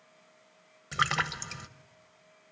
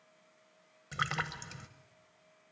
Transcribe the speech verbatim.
(no speech)